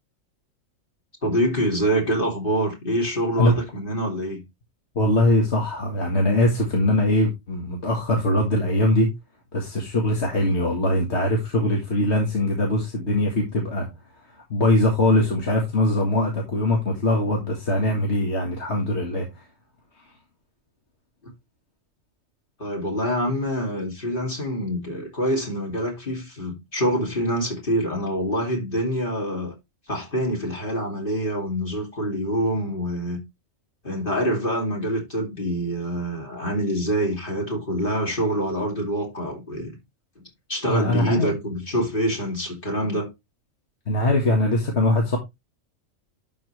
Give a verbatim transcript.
صديقي ازيك؟ ايه الاخبار؟ ايه الشغل انا واخدك مننا ولا ايه؟ والله صح، يعني انا اسف ان انا ايه متاخر في الرد الايام دي. بس الشغل ساحلني والله. انت عارف شغل الفريلانسنج ده، بص الدنيا فيه بتبقى بايظه خالص، ومش عارف تنظم وقتك ويومك متلخبط. بس هنعمل ايه يعني؟ الحمد لله. طيب والله يا عم، الفريلانسنج كويس ان مجالك فيه في شغل فريلانس كتير. انا والله الدنيا فحتاني في الحياة العملية والنزول كل يوم، وانت عارف بقى المجال الطبي آه، عامل ازاي، حياته كلها شغل على ارض الواقع، وتشتغل انا عارف بايدك وبتشوف بيشنتس والكلام ده. انا عارف يعني لسه كان واحد صاحبي